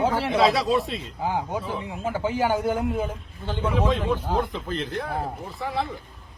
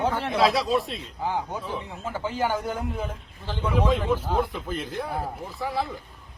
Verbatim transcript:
பொய்யான இதுகளும் இதுகளும் சொல்லி